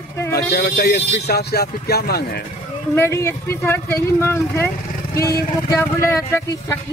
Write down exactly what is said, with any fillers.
अच्छा लगता है एस पी साहब से आपकी क्या मांग है? मेरी एस पी साहब से ही मांग है कि वो क्या बोले ट्रक की